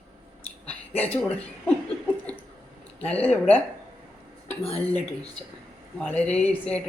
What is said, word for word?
ഭയങ്കര ചൂട്, നല്ല ചൂട്, നല്ല ടേസ്റ്റ്, വളരെ ഈസി ആയിട്ട്